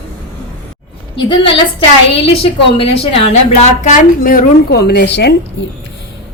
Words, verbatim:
ഇത് നല്ല stylish combination ആണ്, ബ്ലാക്ക് ആൻഡ് മെറൂൺ കോമ്പിനേഷൻ.